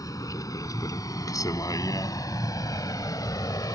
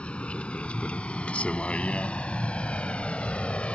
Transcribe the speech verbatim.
Espero que se vaya.